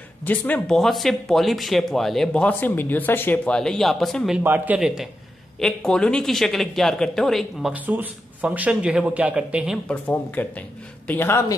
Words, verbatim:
जिसमें बहुत से पॉलिप शेप वाले, बहुत से मिन्यूसा शेप वाले ये आपस में मिल बांट कर रहते हैं, एक कॉलोनी की शक्ल इख्तियार करते हैं और एक मखसूस फंक्शन जो है वो क्या करते हैं, परफॉर्म करते हैं। तो यहां हमने